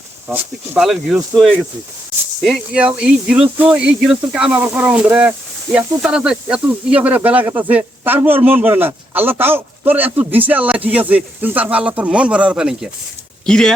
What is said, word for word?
বালের গৃহস্থ হয়ে গেছে এই গৃহস্থ এই গৃহস্থ কাম আবার করা বন্ধুরা এত তাড়াতাড়ি এত ইয়া করে বেলা কাটাছে তারপর মন ভরে না আল্লাহ তাও তোর এত দিছে আল্লাহ ঠিক আছে কিন্তু তারপর আল্লাহ তোর মন ভরার পায় নাকি কি রে